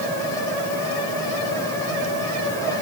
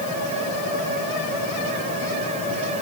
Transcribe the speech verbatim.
(no speech)